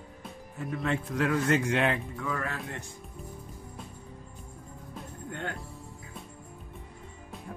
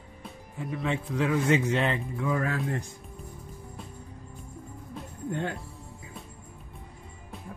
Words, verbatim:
and to make the little zigzag and go around this. That